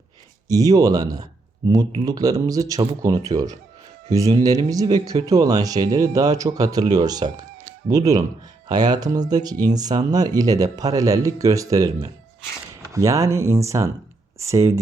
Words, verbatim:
İyi olanı, mutluluklarımızı çabuk unutuyor, hüzünlerimizi ve kötü olan şeyleri daha çok hatırlıyorsak, bu durum hayatımızdaki insanlar ile de paralellik gösterir mi? Yani insan sevdiği